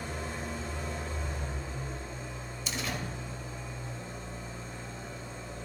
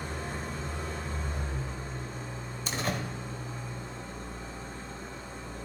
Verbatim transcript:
(no speech)